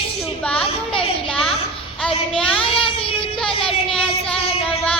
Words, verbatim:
शुभा घडविला अन्यायाविरुद्ध लढण्याचा नवा